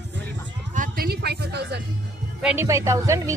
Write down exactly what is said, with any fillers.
Uh, twenty-five thousand. twenty-five thousand. We